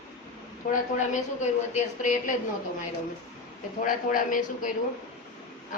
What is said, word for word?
થોડા થોડા મેં શું કર્યું, અત્યારે સ્પ્રે એટલે જ નહોતો માર્યો મેં, કે થોડા થોડા મેં શું કર્યું,